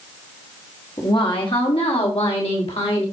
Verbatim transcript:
Why, how now, whining pine?